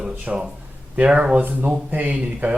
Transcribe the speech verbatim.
그렇죠. There was no pain이니까요.